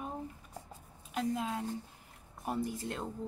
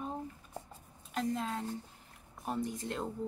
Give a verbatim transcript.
And then on these little